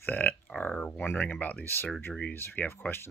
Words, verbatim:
that are wondering about these surgeries, if you have questions